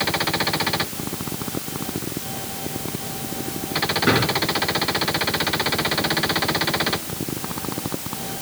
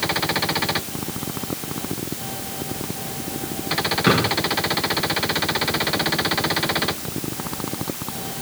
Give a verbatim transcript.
(no speech)